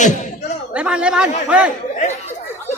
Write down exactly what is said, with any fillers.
Lấy bàn, lấy bàn. Thôi.